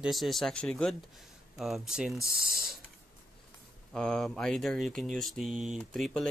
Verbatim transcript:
this is actually good, um, since um, either you can use the triple A